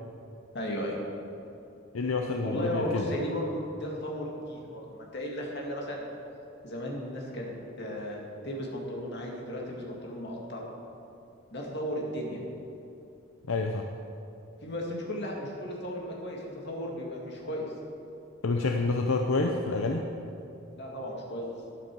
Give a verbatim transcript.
ايوه ايوه. ايه اللي وصل والله هو بص، هي للمركز؟ دي برضه ده تطور كتير برضه. ما انت ايه اللي خلى مثلا زمان الناس كانت آه، تلبس بنطلون عادي، دلوقتي تلبس بنطلون مقطع؟ ده تطور الدنيا. ايوه صح. في بس مش كل مش كل تطور بيبقى كويس، في تطور بيبقى مش كويس. طب انت شايف ان ده تطور كويس في الاغاني؟ لا طبعا مش كويس.